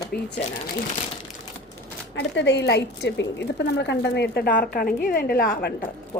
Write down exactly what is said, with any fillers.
പീച്ചനാണ്. അടുത്തത് ഈ light pink. ഇതിപ്പോൾ നമ്മൾ കണ്ട നേരത്തെ ഡാർക്ക് ആണെങ്കിൽ ഇതെൻ്റെ ലാവണ്ടർ.